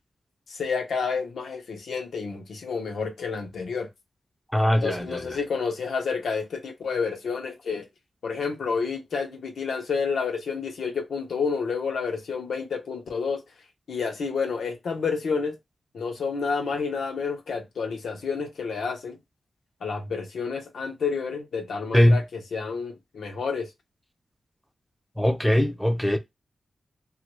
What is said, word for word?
sea cada vez más eficiente y muchísimo mejor que la anterior. Ah, ya, Entonces, no ya, sé si ya. conocías acerca de este tipo de versiones que, por ejemplo, hoy ChatGPT lanzó la versión dieciocho punto uno, luego la versión veinte punto dos y así, bueno, estas versiones no son nada más y nada menos que actualizaciones que le hacen a las versiones anteriores de tal Sí. manera que sean mejores. Ok, ok.